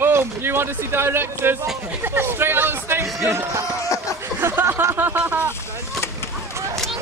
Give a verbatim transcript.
Boom! New Odyssey directors! Straight out of Snakeskin!